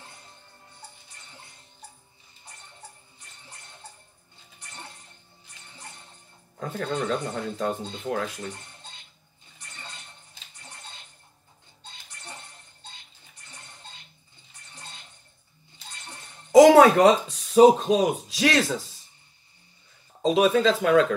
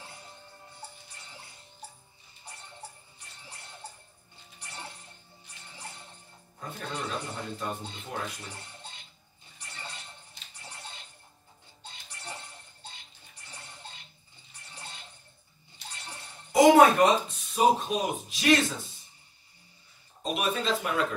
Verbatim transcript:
I don't think I've ever gotten one hundred thousand before, actually. Oh my god, so close. Jesus! Although I think that's my record.